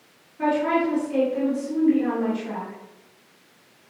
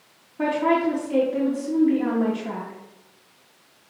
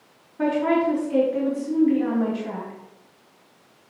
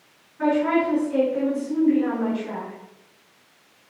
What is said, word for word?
If I tried to escape, they would soon be on my track.